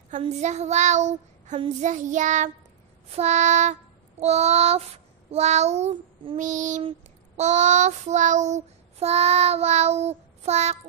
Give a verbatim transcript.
همزة واو همزة يا فا قاف واو ميم قاف واو فا واو فا